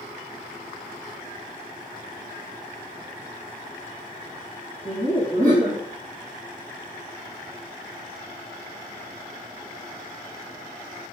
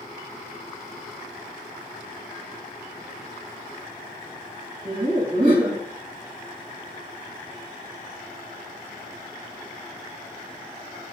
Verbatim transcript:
Ooh.